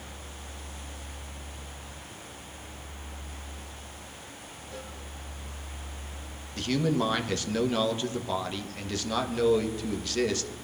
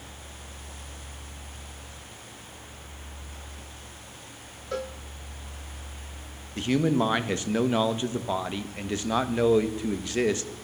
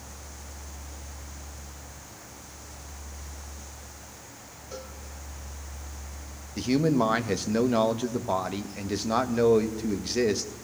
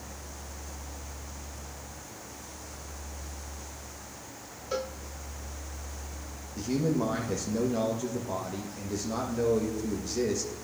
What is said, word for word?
The human mind has no knowledge of the body and does not know it to exist